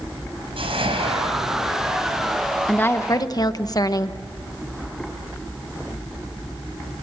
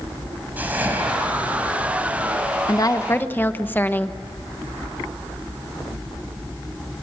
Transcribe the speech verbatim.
And I have heard a tale concerning